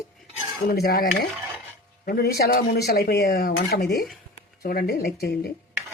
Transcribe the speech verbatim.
School నుంచి రాగానే రెండు నిమిషాలు మూడు నిమిషాలు అయిపోయే వంటం ఇది. చూడండి, లైక్ చేయండి.